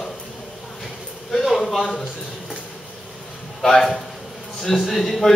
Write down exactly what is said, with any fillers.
推动会发生什么事情？来，此时已经推。